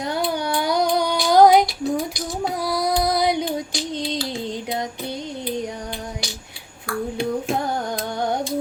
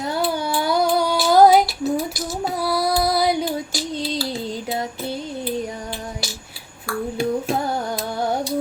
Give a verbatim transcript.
আয় মধুমালতী ডাকে আয় ফুল